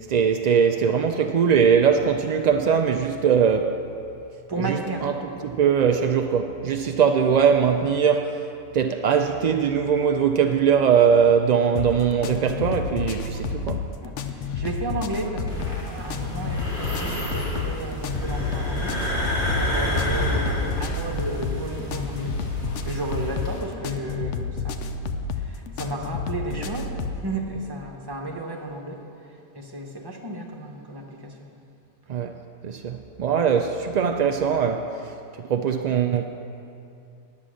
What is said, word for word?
C'était, c'était, c'était vraiment très cool et là je continue comme ça, mais juste, euh, pour juste un tout petit peu chaque jour, quoi. Juste histoire de ouais, maintenir, peut-être ajouter des nouveaux mots de vocabulaire euh, dans, dans mon répertoire et puis, et puis c'est tout, quoi. Je vais essayer en anglais. Je regrette pas parce que ça, ça m'a rappelé des choses et ça, ça a amélioré mon anglais. Et c'est, c'est vachement bien comme, comme application. Ouais, c'est sûr. Bon, ouais, c'est super intéressant. Tu proposes qu'on